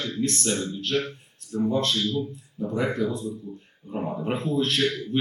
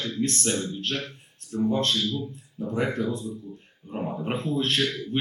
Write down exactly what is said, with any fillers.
місцевий бюджет, спрямувавши його на проекти розвитку громади. Враховуючи